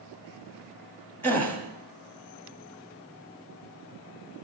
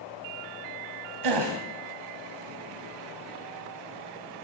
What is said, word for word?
(no speech)